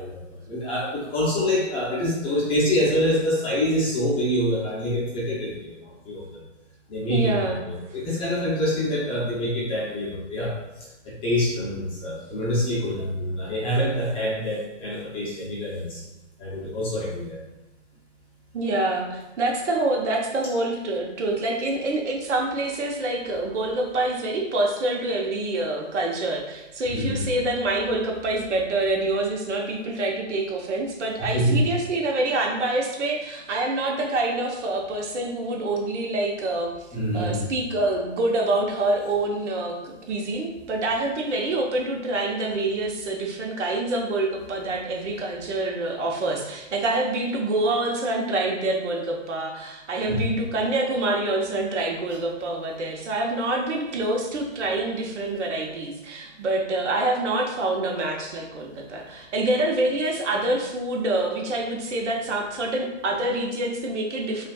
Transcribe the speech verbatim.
Uh, also, like uh, it is so tasty as well as the size is so big, you hardly can fit it in, you know, few of them. They make it. Yeah. You know, it is kind of interesting that uh, they make it that way. You know, yeah, the taste um, is uh, tremendously good. And I haven't uh, had that kind of taste anywhere else. I would also agree that. Yeah, that's the whole that's the whole tr- truth. Like in, in, in some places, like uh, Golgappa is very personal to every uh, culture. So if you say that my Golgappa is better and yours is not, people try to take offense. But I seriously, in a very unbiased way, I am not the kind of uh, person who would only like uh, uh, Mm-hmm. speak uh, good about her own uh, cuisine. But I have been very open to trying the various uh, different kinds of Golgappa that every culture uh, offers. Like I have been to Goa also and tried their Golgappa. I have been to Kanyakumari also and tried Golgappa over there. So I have not been close to trying different varieties. But uh, I have not found a match like Kolkata. Like there are various other food uh, which I would say that some certain other regions they make it different